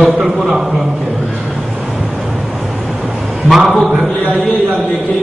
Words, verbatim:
Doctor को राम राम कहते हैं। माँ को घर ले आइए या लेके